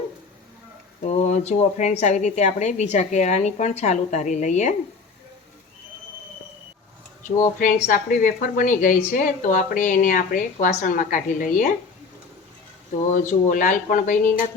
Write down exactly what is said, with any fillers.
તો જુઓ ફ્રેન્ડ્સ, આવી રીતે આપણે બીજા કેળાની પણ છાલ ઉતારી લઈએ. જુઓ ફ્રેન્ડ્સ, આપણી વેફર બની ગઈ છે. તો આપણે એને આપણે એક વાસણમાં કાઢી લઈએ. તો જુઓ, લાલ પણ બની નથી